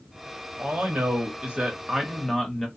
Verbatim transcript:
All I know is that I do not